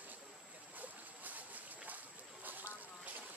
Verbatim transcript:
(no speech)